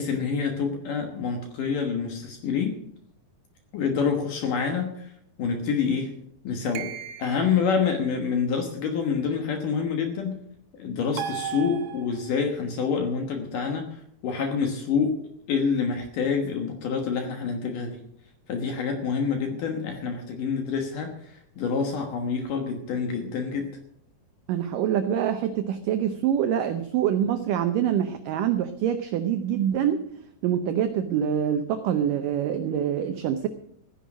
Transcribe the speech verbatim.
إن هي تبقى منطقية للمستثمرين ويقدروا يخشوا معانا ونبتدي إيه نسوق. أهم بقى من دراسة الجدوى من ضمن الحاجات المهمة جدا دراسة السوق وإزاي هنسوق المنتج بتاعنا وحجم السوق اللي محتاج البطاريات اللي احنا هننتجها دي. فدي حاجات مهمة جدا احنا محتاجين ندرسها دراسة عميقة جدا جدا جدا. انا هقول لك بقى حته احتياج السوق. لا، السوق المصري عندنا مح... عنده احتياج شديد جدا لمنتجات الطاقه الشمسيه